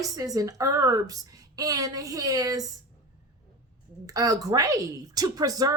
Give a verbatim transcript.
spices and herbs in his uh, grave to preserve